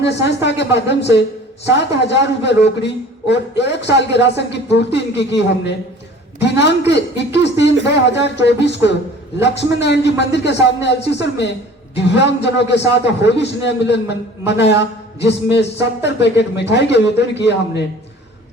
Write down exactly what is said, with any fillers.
संस्था के माध्यम से सात हजार रुपए रोकड़ी और एक साल के राशन की पूर्ति इनकी की हमने। दिनांक इक्कीस तीन दो हजार चौबीस को लक्ष्मी नारायण जी मंदिर के सामने अल्सीसर में दिव्यांग जनों के साथ होली स्नेह मिलन मनाया, जिसमें सत्तर पैकेट मिठाई के वितरण किए हमने।